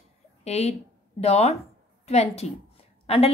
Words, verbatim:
eight dot twenty. Underline